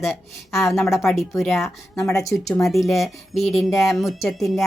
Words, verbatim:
നമ്മുടെ പടിപ്പുര, നമ്മുടെ ചുറ്റുമതിൽ, വീടിൻ്റെ മുറ്റത്തിൻ്റെ